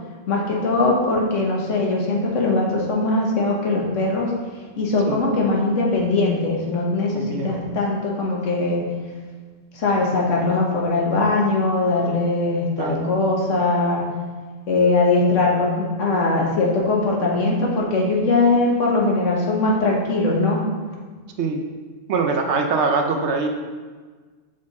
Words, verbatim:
Más que todo porque, no sé, yo siento que los gatos son más aseados que los perros y son sí. como que más independientes, no necesitas Bien. tanto como que, ¿sabes? Sacarlos afuera del baño, darles tal cosa, eh, adiestrarlos a cierto comportamiento, porque ellos ya por lo general son más tranquilos, ¿no? Sí, bueno, que hay cada gato por ahí.